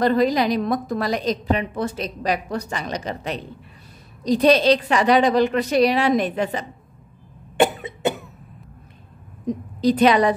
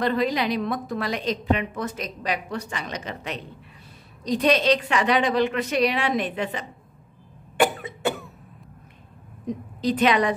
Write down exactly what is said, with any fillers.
वर होईल आणि मग तुम्हाला एक फ्रंट पोस्ट एक बॅक पोस्ट चांगला करता येईल. इथे एक साधा डबल क्रोशे येणार नाही, जसा इथे आला